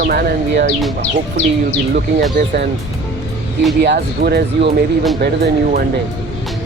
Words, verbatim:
Man, and we are, you, hopefully you'll be looking at this and he'll be as good as you or maybe even better than you one day.